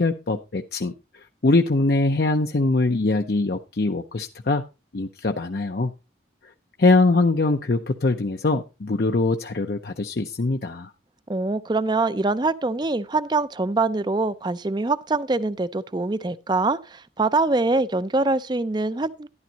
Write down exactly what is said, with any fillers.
해결법 매칭, 우리 동네 해양생물 이야기 엮기 워크시트가 인기가 많아요. 해양환경 교육 포털 등에서 무료로 자료를 받을 수 있습니다. 어, 그러면 이런 활동이 환경 전반으로 관심이 확장되는 데도 도움이 될까? 바다 외에 연결할 수 있는